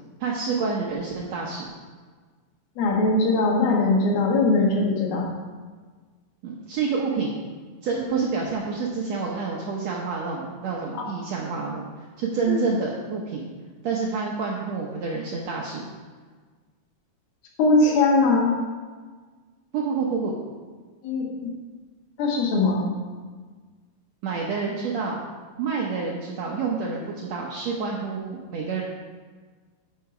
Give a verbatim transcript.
看事关的人生大事。买的人知道，卖的人知道，用的人却不知道。嗯，是一个物品，这不是表象，不是之前我那种抽象化那种那种意象化的，是真正的物品，但是它关乎我们的人生大事。抽签吗？不不不不不，嗯，那是什么？买的人知道，卖的人知道，用的人不知道，是关乎每个人